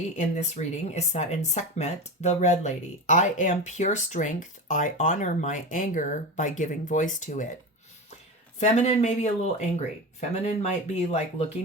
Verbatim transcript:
in this reading is that in Sekhmet, the Red Lady, I am pure strength. I honor my anger by giving voice to it. Feminine may be a little angry. Feminine might be like looking